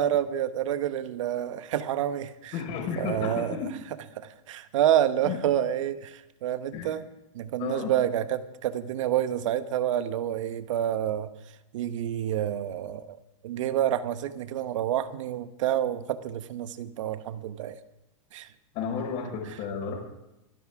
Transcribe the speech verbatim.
ابيض الرجل ال- الحرامي. ف- اه اللي هو ايه، فاهم انت؟ ما كناش اه. بقى، كانت كانت الدنيا بايظه ساعتها بقى، اللي هو ايه بقى، يجي آه، جه بقى راح ماسكني كده مروحني وبتاع، وخدت اللي فيه النصيب بقى والحمد لله يعني. انا مره كنت